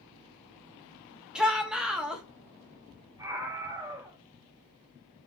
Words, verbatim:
(no speech)